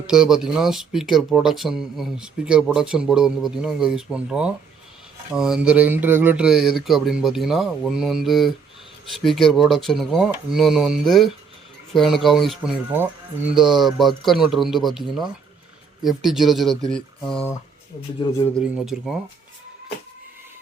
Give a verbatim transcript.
அடுத்து பார்த்திங்கன்னா speaker production speaker production board வந்து பார்த்திங்கன்னா இங்கே யூஸ் பண்ணுறோம். இந்த ரெண்டு ரெகுலேட்டர் எதுக்கு அப்படின்னு பார்த்திங்கன்னா ஒன்று வந்து ஸ்பீக்கர் ப்ரொடக்ஷனுக்கும் இன்னொன்று வந்து ஃபேனுக்காகவும் யூஸ் பண்ணியிருக்கோம். இந்த பக் கன்வெர்ட்டர் வந்து பார்த்திங்கன்னா FD zero zero three FD zero zero three இங்கே வச்சுருக்கோம்.